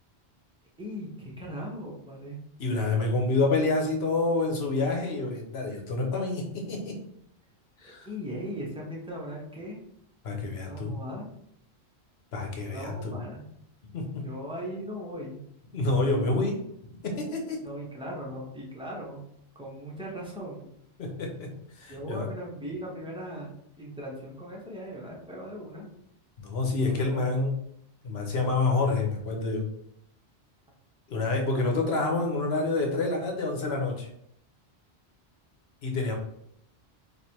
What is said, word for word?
Y qué carajo, ¿vale? Y una vez me convidó a pelear así todo en su viaje y yo, dale, esto no es para mí. Y, ey, ese ambiente laboral que Para que veas no tú, joda, para que veas no, tú. para. Yo ahí no voy. No, yo me fui. No, y claro, no, y claro, con mucha razón. Yo Yo, apenas vi la primera interacción con eso y ya yo la despego de una. no, sí, es que el Yo, man, el man se llamaba Jorge, me acuerdo yo. Y una vez, porque nosotros trabajamos en un horario de tres de la tarde a once de la noche. Y teníamos,